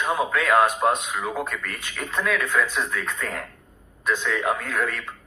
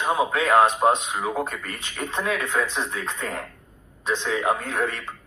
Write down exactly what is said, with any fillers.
हम अपने आसपास लोगों के बीच इतने डिफरेंसेस देखते हैं, जैसे अमीर गरीब,